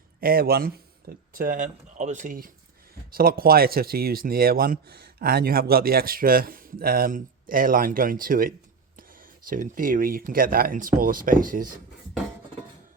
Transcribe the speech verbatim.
Air one, but uh, obviously it's a lot quieter to use than the Air one, and you have got the extra um, air line going to it, so in theory you can get that in smaller spaces.